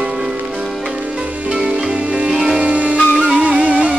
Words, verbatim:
(no speech)